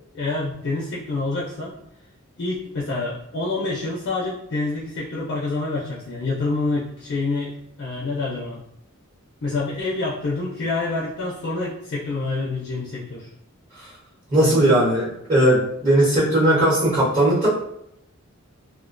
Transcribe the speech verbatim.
Eğer deniz sektörü alacaksan ilk mesela on on beş yıl sadece denizdeki sektöre para kazanmaya bakacaksın. Yani yatırımını, şeyini, e, ne derler ona? Mesela bir ev yaptırdın, kiraya verdikten sonra sektör önerebileceğim bir sektör. Nasıl yani? E, deniz sektöründen kastın kaptanlıkta